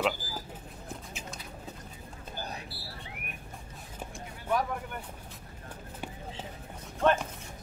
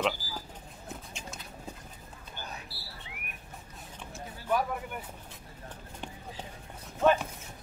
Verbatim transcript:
बार बार के